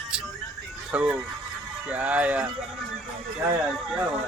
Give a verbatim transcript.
तो क्या यार क्या यार क्या हुआ